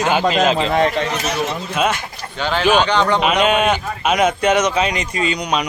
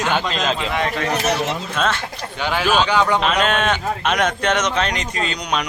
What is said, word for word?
હાથ નહીં લાગ્યો. હા, અને અત્યારે તો કાંઈ નહીં થયું એ હું માનું.